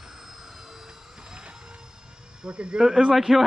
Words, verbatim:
Looking good. It's like he'll